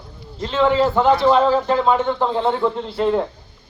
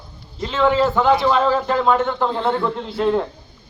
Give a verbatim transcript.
ಇಲ್ಲಿವರೆಗೆ ಸದಾಶಿವ ಆಯೋಗ ಅಂತ ಹೇಳಿ ಮಾಡಿದ್ರೆ ತಮಗೆಲ್ಲರಿಗೂ ಗೊತ್ತಿದ್ದ ವಿಷಯ ಇದೆ.